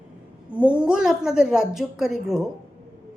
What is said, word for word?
মঙ্গল আপনাদের রাজ্যকারী গ্রহ,